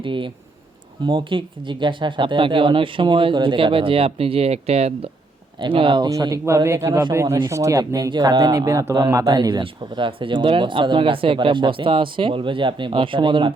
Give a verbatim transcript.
মৌখিক জিজ্ঞাসার সাথে আপনাকে অনেক সময় জিজ্ঞাসা যে আপনি যে একটা সঠিকভাবে কিভাবে জিনিসটি আপনি কাঁধে নেবেন অথবা মাথায় নেবেন। ধরেন আপনার কাছে একটা বস্তা আছে, বলবে যে আপনি